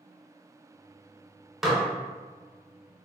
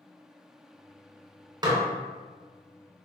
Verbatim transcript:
(no speech)